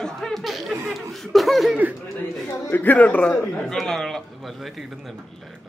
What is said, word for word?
വലുതായിട്ട് ഇടുന്നുണ്ടല്ലോ കേട്ടോ.